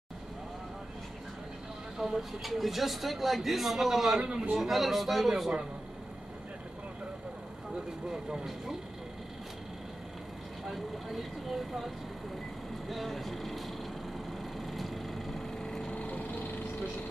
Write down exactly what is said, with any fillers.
How much you just take like this or, or other style also? I need to know if how to do it. Yeah.